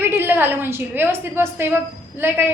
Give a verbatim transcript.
ढिल्लं झालं म्हणशील, व्यवस्थित बसतंय बघ, लय काय